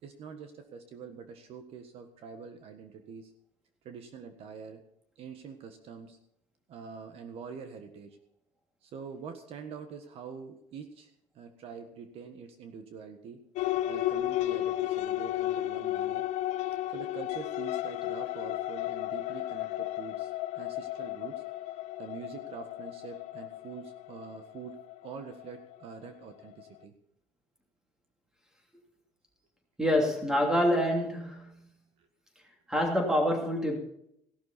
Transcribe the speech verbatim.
is not just a festival but a showcase of tribal identities, traditional attire, ancient customs, uh, and warrior heritage. So, what stand out is how each uh, tribe retain its individuality while coming together to celebrate under one banner. So, the culture feels like raw, powerful, and deeply connected to its ancestral roots. The music, craftsmanship, and foods, uh, food all reflect uh, that authenticity. Yes, Nagaland has the powerful